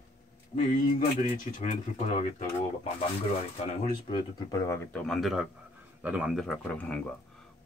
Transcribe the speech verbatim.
이 인간들이 자기네도 불법을 하겠다고 막 만들어 하니까는 홀리 스피릿도 불법을 하겠다고 만들어 나도 만들어 할 거라고 하는 거야.